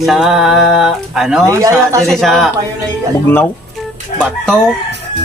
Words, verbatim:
Sa ano, sa diri sa Bugnaw, Bato.